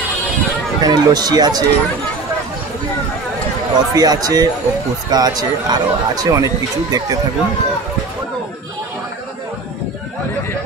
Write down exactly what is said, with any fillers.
এখানে লস্যি আছে, কফি আছে ও ফুচকা আছে, আরও আছে অনেক কিছু, দেখতে থাকুন।